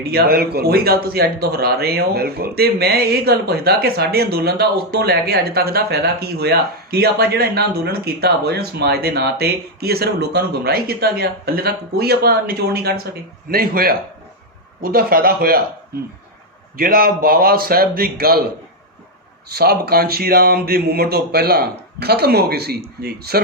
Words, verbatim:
ਉਹੀ ਗੱਲ ਤੁਸੀਂ ਅੱਜ ਦੁਹਰਾ ਰਹੇ ਹੋ। ਤੇ ਮੈਂ ਇਹ ਗੱਲ ਪੁੱਛਦਾ ਕਿ ਸਾਡੇ ਅੰਦੋਲਨ ਦਾ ਉਸ ਤੋਂ ਲੈ ਕੇ ਅੱਜ ਤੱਕ ਦਾ ਫਾਇਦਾ ਕੀ ਹੋਇਆ? ਕੀ ਆਪਾਂ ਜਿਹੜਾ ਇੰਨਾ ਅੰਦੋਲਨ ਕੀਤਾ ਬਹੁਜਨ ਸਮਾਜ ਦੇ ਨਾਂ ਤੇ, ਕੀ ਇਹ ਸਿਰਫ ਲੋਕਾਂ ਨੂੰ ਗੁੰਮਰਾਹ ਕੀਤਾ ਗਿਆ? ਹਲੇ ਤੱਕ ਕੋਈ ਆਪਾਂ ਨਿਚੋੜ ਨਹੀਂ ਕੱਢ ਸਕੇ। ਨਹੀਂ ਹੋਇਆ, ਉਹਦਾ ਫਾਇਦਾ ਹੋਇਆ। ਜਿਹੜਾ ਬਾਬਾ ਸਾਹਿਬ ਦੀ ਗੱਲ ਸਾਹਿਬ ਕਾਂਸ਼ੀ ਰਾਮ ਦੀ ਮੂਵਮੈਂਟ ਤੋਂ ਪਹਿਲਾਂ ਖਤਮ ਹੋ ਗਈ ਸੀ, ਸਿਰਫ